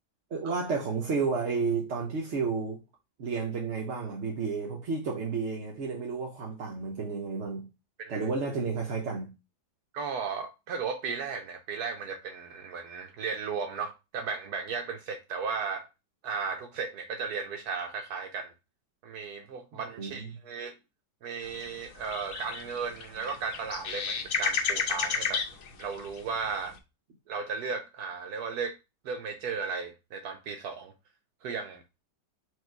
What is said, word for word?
เออว่าแต่ของฟิลอะไอตอนที่ฟิลเรียนเป็นไงบ้างอะ บี บี เอ เพราะพี่จบ เอ็ม บี เอ ไงพี่เลยไม่รู้ว่าความต่างมันเป็นยังไงบ้างแต่รู้เป็นยังไงว่าน่าจะเรียนคล้ายๆกันก็ถ้าเกิดว่าปีแรกเนี่ยปีแรกมันจะเป็นเหมือนเรียนรวมเนาะจะแบ่งแบ่งแยกเป็นเซกแต่ว่าอ่าทุกเซกเนี่ยก็จะเรียนวิชาคล้ายๆกันมีพวกบัญชีอืมมีเอ่อการเงินแล้วก็การตลาดเลยเหมือนเป็นการปูทางให้แบบเรารู้ว่าเราจะเลือกอ่าเรียกว่าเลือกเลือกเมเจอร์อะไรในตอนปีสองคืออย่าง